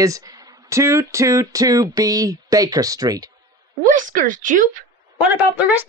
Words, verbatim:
is two two two B Baker Street. Whiskers, Jupe. What about the rest